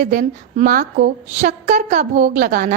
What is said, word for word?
दिन माँ को शक्कर का भोग लगाना